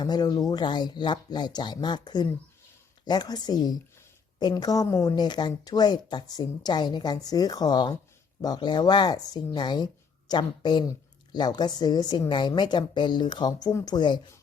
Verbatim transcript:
ทำให้เรารู้รายรับรายจ่ายมากขึ้นและข้อสี่เป็นข้อมูลในการช่วยตัดสินใจในการซื้อของบอกแล้วว่าสิ่งไหนจำเป็นเราก็ซื้อสิ่งไหนไม่จำเป็นหรือของฟุ่มเฟือย